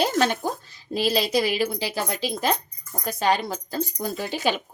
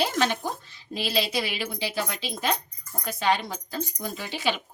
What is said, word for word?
మనకు నీళ్ళు అయితే వేడిగా ఉంటాయి కాబట్టి ఇంకా ఒకసారి మొత్తం స్పూన్ తోటి కలుపు